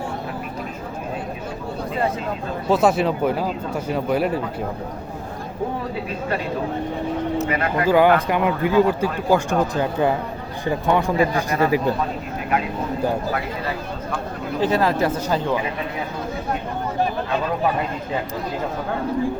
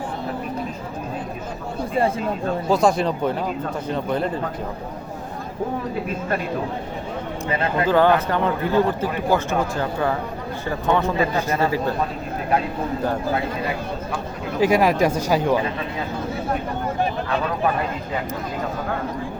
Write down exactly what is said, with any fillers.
পঁচাশি নব্বই না পঁচাশি নব্বই হলে বিক্রি হবে। বন্ধুরা আজকে আমার ভিডিও করতে একটু কষ্ট হচ্ছে, আপনারা সেটা ক্ষমা সুন্দর দৃষ্টিতে দেখবেন। এখানে আরেকটি আছে শাহিওয়াল।